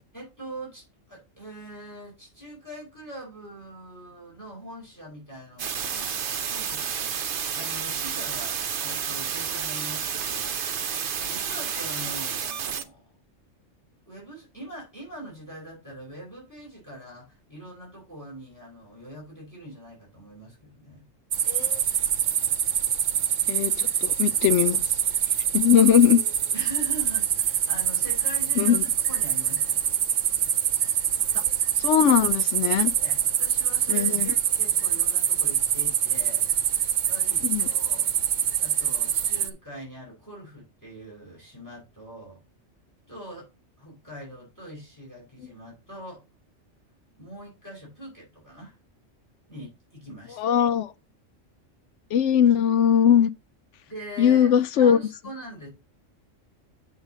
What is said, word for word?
えっと、えー、地中海クラブの本社みたいなのがありますウェブ、今、今の時代だったらウェブページからいろんなところにあの予約できるんじゃないかと思いますけどね。えー、ちょっと見てみます。あの世界中のところにあります。うん、あ、そうなんですね。私はそれで結構いろんなところ行っていて、バリと、あと地中海にあるコルフっていう島と、と北海道と石垣島ともう一箇所プーケットかなに行きました。ああ、いいなぁ。優で、雅フラそうンでスす。語なんで